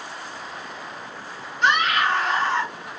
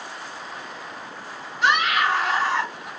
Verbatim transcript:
(no speech)